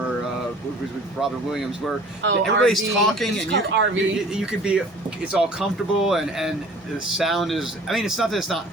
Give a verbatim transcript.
Uh, with Robin Williams, where oh, everybody's R V. Talking and you, R V. you you could be, it's all comfortable and and the sound is. I mean, it's not that it's not